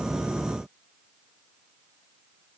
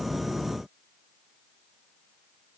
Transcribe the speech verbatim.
(no speech)